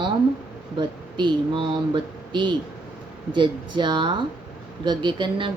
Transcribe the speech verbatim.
मोमबत्ती मोमबत्ती जज्जा गगे कन्ना